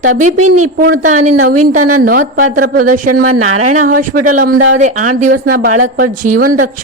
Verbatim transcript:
તબીબી નિપુણતા અને નવીનતાના નોંધપાત્ર પ્રદર્શનમાં નારાયણા હોસ્પિટલ અમદાવાદે આઠ દિવસના બાળક પર જીવન રક્ષક